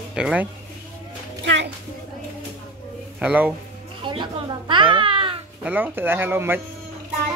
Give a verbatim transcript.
Được lấy. Hello. Hello con bà ba. Hello, tự tại hello mấy.